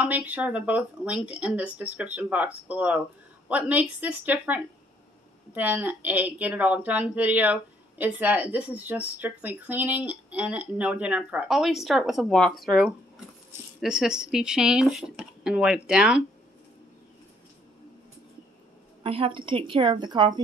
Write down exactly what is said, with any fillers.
I'll make sure they're both linked in this description box below. What makes this different than a Get It All Done video is that this is just strictly cleaning and no dinner prep. Always start with a walkthrough. This has to be changed and wiped down. I have to take care of the coffee